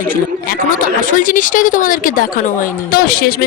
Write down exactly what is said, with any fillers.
এখনো তো আসল জিনিসটাই তো তোমাদেরকে দেখানো হয়নি। তো শেষমেশ